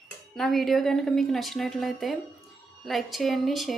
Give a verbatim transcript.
నా వీడియో కనుక మీకు నచ్చినట్లయితే లైక్ చేయండి, షేర్